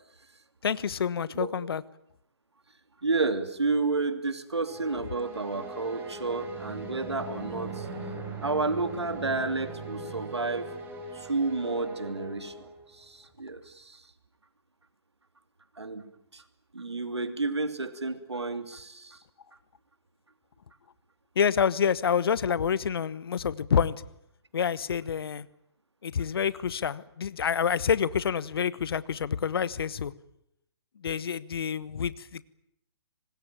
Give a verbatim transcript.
Thank you so much. Welcome back. Yes, we were discussing about our culture and whether or not our local dialect will survive two more generations. Yes. And you were giving certain points. Yes, I was. Yes, I was just elaborating on most of the point where I said uh, it is very crucial. This, I, I I said your question was very crucial question because why I say so. There's a- the with the